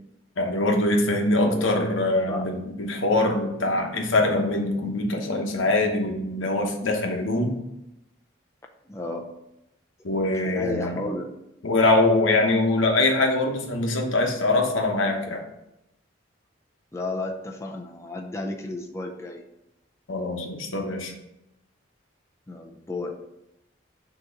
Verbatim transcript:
يعني برضه ايه تفهمني اكتر آه، عن الحوار بتاع ايه الفرق ما بين الكمبيوتر ساينس العادي واللي هو في داخل علوم. اه، هي و... هقول لك. ولو يعني ولو اي حاجه برضه في هندسه انت عايز تعرفها انا معاك يعني. لا لا، اتفقنا، هعدي عليك الاسبوع الجاي. خلاص قشطة يا باشا. يلا، باي.